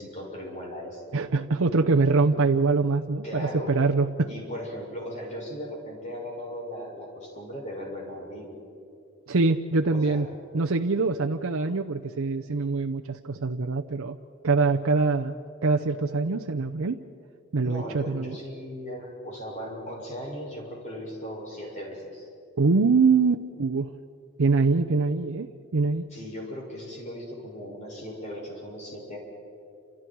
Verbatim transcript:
otro igual a este. Otro que me rompa igual o más, ¿no? Para Claro. superarlo. Y, por ejemplo, o sea, yo sí de repente he agarrado la la costumbre de verlo en familia. Sí, yo O sea, también. No seguido, o sea, no cada año porque sí, sí me mueven muchas cosas, ¿verdad? Pero cada, cada, cada ciertos años, en abril, me lo no, echo de yo yo nuevo. sí, he re o sea, van once años, yo creo que lo he visto siete veces. Uh, bien ahí, bien ahí, ¿eh? Bien ahí. Sí, yo creo que ese sí lo he visto como unas siete, ocho, son de siete.